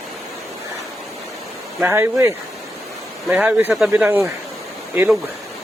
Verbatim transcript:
May highway. May highway sa tabi ng ilog.